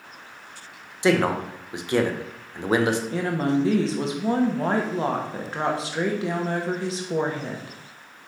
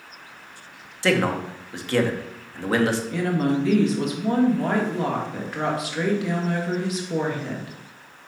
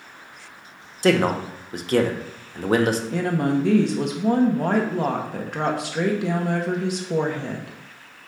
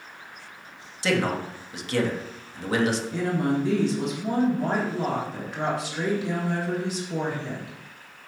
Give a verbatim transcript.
Signal was given, and the windlass... And among these was one white lock that dropped straight down over his forehead.